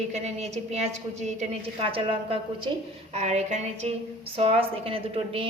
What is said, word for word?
এখানে নিয়েছি পেঁয়াজ কুচি, এটা নিয়েছি কাঁচা লঙ্কা কুচি, আর এখানে নিয়েছি সস, এখানে দুটো ডিম,